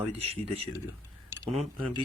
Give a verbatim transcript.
mavi dişliyi de çeviriyor. Bunun bir